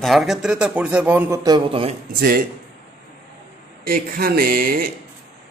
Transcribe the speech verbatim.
ধারার ক্ষেত্রে তার পরিচয় বহন করতে হবে প্রথমে যে এখানে